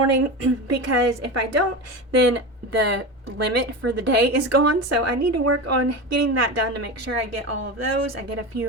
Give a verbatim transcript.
morning because if I don't, then the limit for the day is gone. So I need to work on getting that done to make sure I get all of those. I get a few